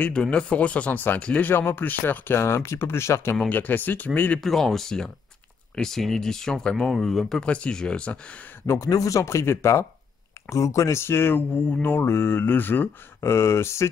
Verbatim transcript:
de neuf euros soixante-cinq. Légèrement plus cher qu'un, un petit peu plus cher qu'un manga classique, mais il est plus grand aussi. Hein. Et c'est une édition vraiment euh, un peu prestigieuse. Hein. Donc ne vous en privez pas. Que vous connaissiez ou non le, le jeu, euh, c'est